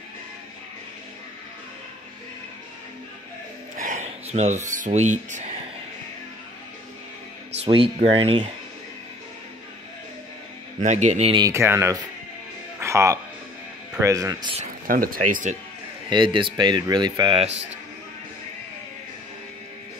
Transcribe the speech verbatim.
Smells sweet. Sweet, grainy. I'm not getting any kind of hop presence. Time to taste it. Head dissipated really fast.